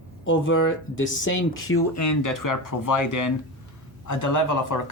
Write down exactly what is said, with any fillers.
over the same Q N that we are providing at the level of our